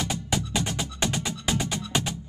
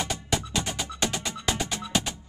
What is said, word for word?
(no speech)